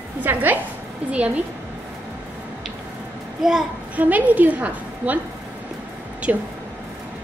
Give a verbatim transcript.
Is that good? Is it yummy? Yeah. How many do you have? One? Two.